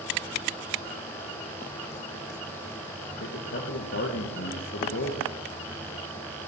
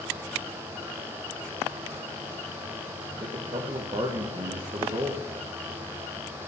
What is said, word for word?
There's a couple of gardens in this little bowl.